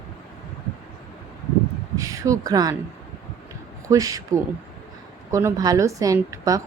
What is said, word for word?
সুঘ্রাণ, খুশবু, কোনো ভালো সেন্ট বা